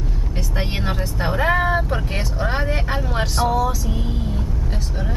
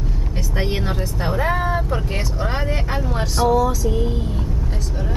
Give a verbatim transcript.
Está lleno el restaurante porque es hora de almuerzo. Oh, sí. Es hora